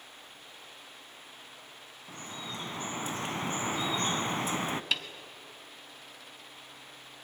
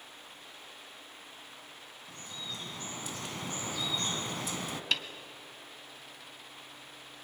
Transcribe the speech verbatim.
(no speech)